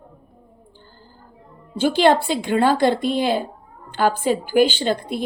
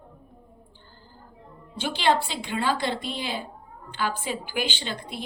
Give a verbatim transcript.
जो कि आपसे घृणा करती है, आपसे द्वेष रखती